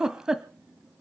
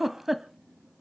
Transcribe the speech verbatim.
(no speech)